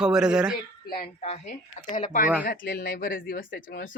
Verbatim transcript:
दाखवा बरं जरा. प्लांट आहे. आता ह्याला पाणी घातलेलं नाही बरेच दिवस, त्याच्यामुळे